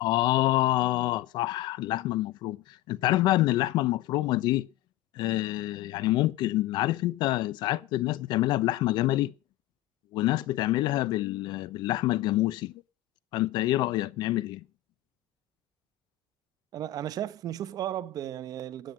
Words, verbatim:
آه صح، اللحمة المفرومة. أنت عارف بقى إن اللحمة المفرومة دي آآ يعني ممكن عارف أنت ساعات الناس بتعملها بلحمة جملي، وناس بتعملها بال باللحمة الجاموسي، فأنت إيه رأيك نعمل إيه؟ انا انا شايف نشوف اقرب يعني الج-